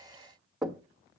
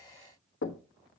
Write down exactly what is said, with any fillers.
(no speech)